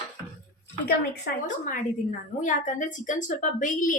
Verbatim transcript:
ಈಗ ಮಿಕ್ಸ್ ಆಯ್ತು ಮಾಡಿದೀನಿ ನಾನು, ಯಾಕಂದ್ರೆ ಚಿಕನ್ ಸ್ವಲ್ಪ ಬೇಯಲಿ